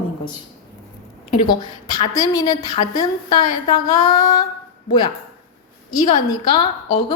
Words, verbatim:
인 거지. 그리고 다듬이는 다듬다에다가 뭐야? 이가니까 어금